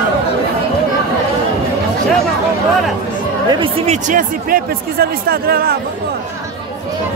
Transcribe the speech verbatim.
Chama, vambora! M C Vitinho S P, pesquisa no Instagram lá, vambora!